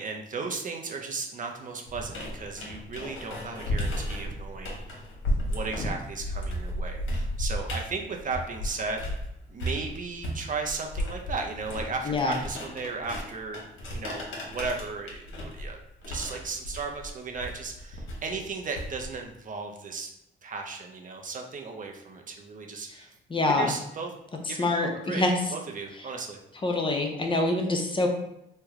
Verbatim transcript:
And those things are just not the most pleasant because you really don't have a guarantee of knowing what exactly is coming your way. So I think with that being said, maybe try something like that, you know, like after yeah. practice one day or after, you know, whatever, yeah, just like some Starbucks movie night, just anything that doesn't involve this passion, you know, something away from it to really just yeah, both that's smart. Great, yes, both of you, honestly. Totally. I know, even just so